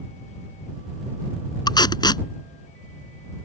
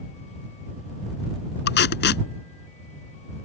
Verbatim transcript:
(no speech)